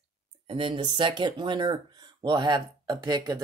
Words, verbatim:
And then the second winner will have a pick of the